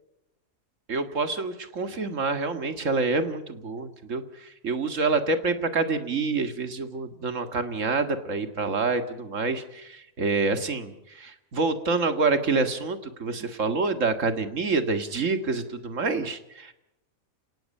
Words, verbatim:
Eu posso te confirmar, realmente ela é muito boa, entendeu? Eu uso ela até para ir para academia, às vezes eu vou dando uma caminhada para ir para lá e tudo mais. É, assim, voltando agora àquele assunto que você falou da academia, das dicas e tudo mais,